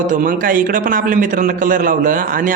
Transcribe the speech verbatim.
होतो. मग काय इकडं पण आपल्या मित्रांना कलर लावलं आणि